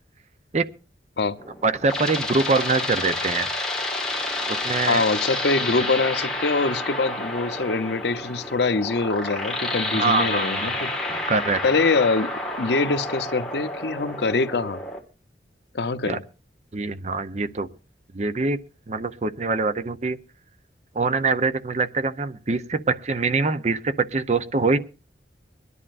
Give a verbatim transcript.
एक व्हाट्सएप पर एक ग्रुप ऑर्गेनाइज कर देते हैं हाँ उसमें। व्हाट्सएप पे एक ग्रुप बना सकते हैं और उसके बाद वो सब इनविटेशंस थोड़ा इजी हो जाएगा कि कंफ्यूजन नहीं हाँ, रहेगा ना फिर। करेक्ट। पहले अ, ये डिस्कस करते हैं कि हम करें कहाँ, कहाँ करें। यार ये, हाँ ये तो, ये भी एक मतलब सोचने वाली बात है, क्योंकि ऑन एन एवरेज मुझे लगता है कि हम बीस से पच्चीस, मिनिमम बीस से पच्चीस दोस्त तो हो ही।